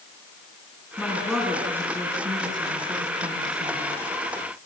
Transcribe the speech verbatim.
My brother is the first military for the Congo Kingdom.